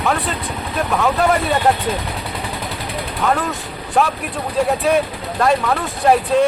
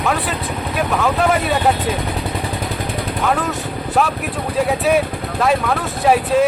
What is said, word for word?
মানুষের কে ভাওতাবাজি দেখাচ্ছে। মানুষ সব কিছু বুঝে গেছে, তাই মানুষ চাইছে